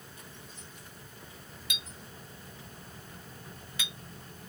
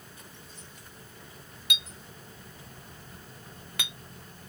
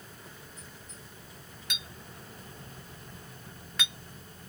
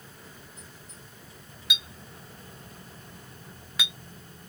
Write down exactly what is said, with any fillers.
(no speech)